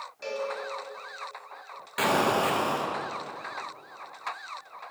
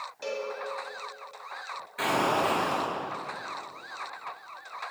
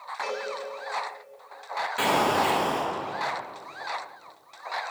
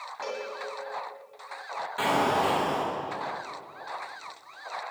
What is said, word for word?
(no speech)